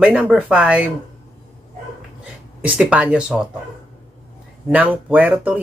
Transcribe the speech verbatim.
My number five, Estefanía Soto ng Puerto Rico.